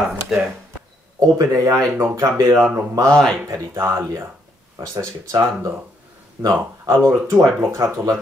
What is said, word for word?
OpenAI non cambieranno mai per l'Italia. Ma stai scherzando? No. Allora tu hai bloccato la